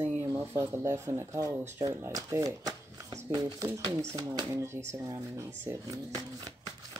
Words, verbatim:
Seeing motherfucker left in the cold straight like that. Spirit, please give me some more energy surrounding these siblings.